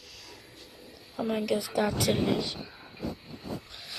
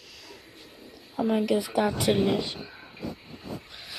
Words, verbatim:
Hemen gösterilir.